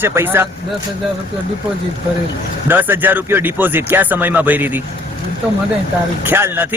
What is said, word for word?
પૈસા દસ હજાર રૂપિયા ડિપોઝિટ ભરેલી. દસ હજાર રૂપિયા ડિપોઝિટ ક્યાં સમયમાં ભરી હતી? તો મને તારીખ ખ્યાલ નથી.